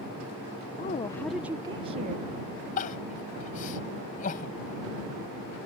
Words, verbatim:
Oh, how did you get here?